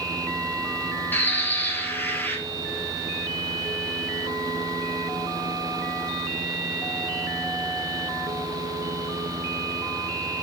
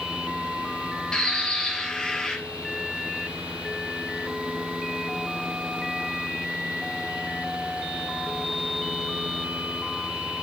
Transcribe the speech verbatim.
(no speech)